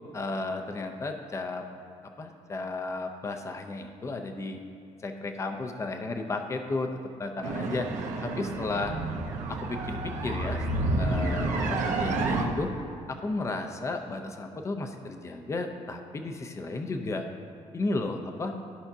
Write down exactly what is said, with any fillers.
Eee, ternyata cap apa, cap basahnya itu ada di sekre kampus kan akhirnya nggak dipakai tuh, tetep tanda tangan aja. Tapi setelah aku pikir-pikir ya, eee, pas kejadian itu, aku ngerasa batasan aku tuh masih terjaga, tapi di sisi lain juga ini loh, apa